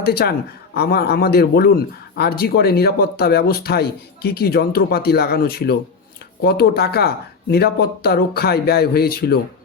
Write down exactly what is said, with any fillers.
চান আমার আমাদের বলুন, আরজি করে নিরাপত্তা ব্যবস্থায় কি কি যন্ত্রপাতি লাগানো ছিল, কত টাকা নিরাপত্তা রক্ষায় ব্যয় হয়েছিল।